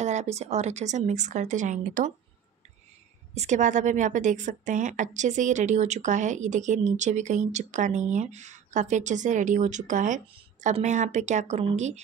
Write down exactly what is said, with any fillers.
अगर आप इसे और अच्छे से मिक्स करते जाएंगे तो। इसके बाद अब हम यहाँ पे देख सकते हैं अच्छे से ये रेडी हो चुका है। ये देखिए नीचे भी कहीं चिपका नहीं है, काफ़ी अच्छे से रेडी हो चुका है। अब मैं यहाँ पे क्या करूँगी,